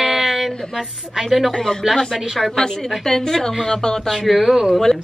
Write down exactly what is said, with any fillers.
And mas, I don't know kung mag-blush ba ni Sharp. Mas intense ang mga pangutangan. True.